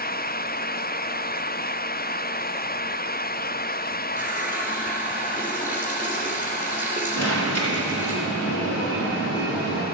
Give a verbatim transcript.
(no speech)